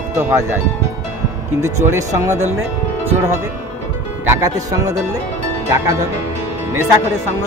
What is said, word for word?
মুক্ত হওয়া যায়, কিন্তু চোরের সঙ্গ ধরলে চোর হবে, ডাকাতের সঙ্গ ধরলে ডাকাত হবে, নেশাখোরের সঙ্গ